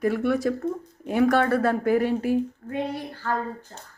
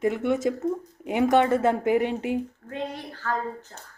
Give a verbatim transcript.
తెలుగులో చెప్పు. ఏం కార్డు, దాని పేరేంటి? బ్రెయిలీ హల్లుచా.